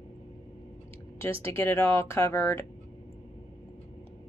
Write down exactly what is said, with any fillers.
just to get it all covered.